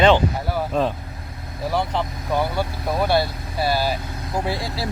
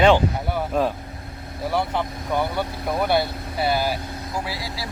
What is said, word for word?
แล้วหายแล้วเออเดี๋ยวลองขับของรถจิโก้หน่อยเอ่อโคเบ เอส เอ็ม